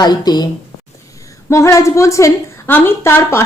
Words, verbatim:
গাইতে। মহারাজ বলছেন, আমি তার